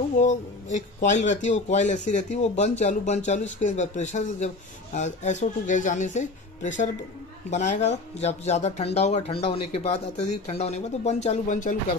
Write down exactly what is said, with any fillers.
तो वो एक कॉइल रहती है, वो कॉइल ऐसी रहती है, वो बंद चालू बंद चालू, इसके प्रेशर जब एस ओ टू गैस जाने से प्रेशर बनाएगा, जब ज़्यादा ठंडा होगा, ठंडा होने के बाद अत्यधिक ठंडा होने के बाद तो बंद चालू बंद चालू कर